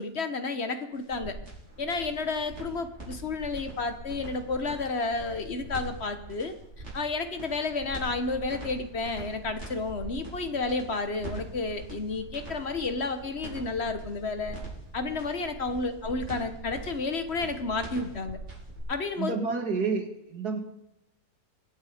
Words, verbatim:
சொல்லிட்டு அந்த அண்ணா எனக்கு குடுத்தாங்க. ஏன்னா, என்னோட குடும்ப சூழ்நிலைய பார்த்து, என்னோட பொருளாதார இதுக்காக பார்த்து, அ எனக்கு இந்த வேலை வேணாம். நான் இன்னொரு வேலை தேடிப்பேன். எனக்கு கிடைச்சிரும். நீ போய் இந்த வேலைய பாரு. உனக்கு நீ கேட்கிற மாரி எல்லா வகையிலயும் இது நல்லா இருக்கும் இந்த வேலை. அப்படின்ற மாரி எனக்கு அவங்களு அவங்களுக்கான கிடைச்ச வேலைய கூட எனக்கு மாத்தி விட்டாங்க. இந்த அப்படின்னும்போது மாதிரி இந்த